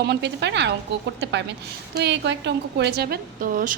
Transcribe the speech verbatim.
Common পেতে পারেন আর অঙ্ক করতে পারবেন। তো এই কয়েকটা অঙ্ক করে যাবেন। তো